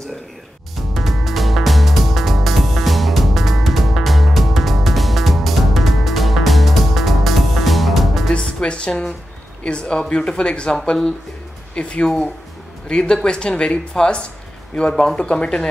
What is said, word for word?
earlier. This question is a beautiful example. If you read the question very fast, you are bound to commit an